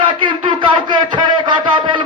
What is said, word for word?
কিন্তু কাউকে ছেড়ে কথা বলবো